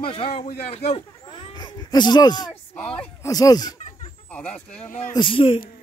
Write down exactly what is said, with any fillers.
How much higher we gotta go? This is us. Huh? That's us. Oh, that's the end of it? This is it.